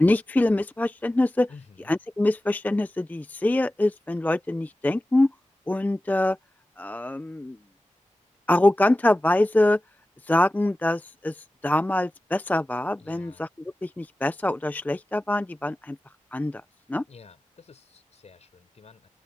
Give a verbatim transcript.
Nicht viele Missverständnisse. Die Mhm. einzigen Missverständnisse, die ich sehe, ist, wenn Leute nicht denken und, äh, ähm, arroganterweise sagen, dass es damals besser war, wenn Ja. Sachen wirklich nicht besser oder schlechter waren, die waren einfach anders, ne? Ja, das ist sehr schön. Die waren